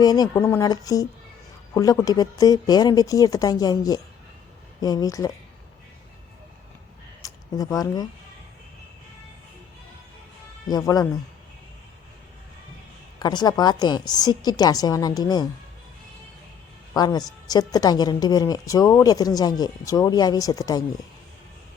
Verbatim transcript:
என் குடும்பம் நடத்தி புள்ள குட்டி பெற்று பேரன் பெற்றியே எடுத்துட்டாங்க அவங்க என் வீட்டில். இதை பாருங்கள் எவ்வளோன்னு. கடைசியில் பார்த்தேன் சிக்கிட்டேன் சிவனாண்டின்னு. பாருங்கள் செத்துட்டாங்க ரெண்டு பேருமே, ஜோடியாக திரிஞ்சாங்க, ஜோடியாகவே செத்துட்டாங்க.